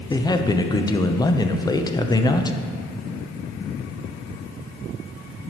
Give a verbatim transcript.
They have been a good deal in London of late, have they not?